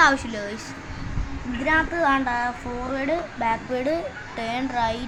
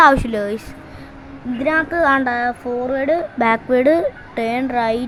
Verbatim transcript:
ആവശ്യമില്ല ഗൈസ്. ഇതിനകത്ത് വേണ്ട ഫോർവേഡ്, ബാക്ക്വേഡ്, ടേൺ റൈറ്റ്,